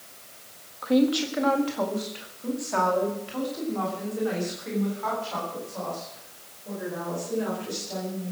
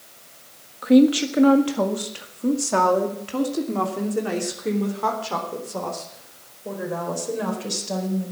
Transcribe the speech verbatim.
Creamed chicken on toast, fruit salad, toasted muffins, and ice cream with hot chocolate sauce, ordered Allison after studying